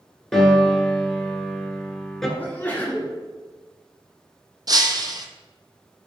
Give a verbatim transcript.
(no speech)